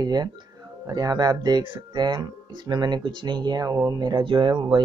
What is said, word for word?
और यहाँ पे आप देख सकते हैं इसमें मैंने कुछ नहीं किया, वो मेरा जो है वही